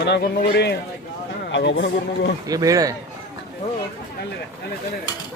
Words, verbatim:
करू नको रे, भेड आहे.